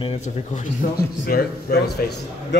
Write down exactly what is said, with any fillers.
Minutes of recording. Right, right in his face.